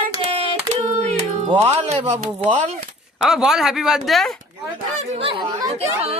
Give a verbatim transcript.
বল এ বাবু বল, আবার বল happy birthday.